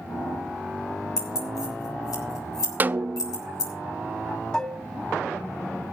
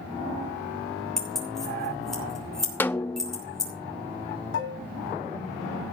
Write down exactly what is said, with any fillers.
(no speech)